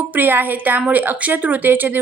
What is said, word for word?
खूप प्रिय आहे. त्यामुळे अक्षय तृतीयेच्या दिवशी